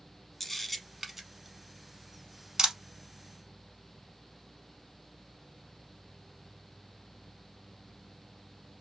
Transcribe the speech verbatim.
(no speech)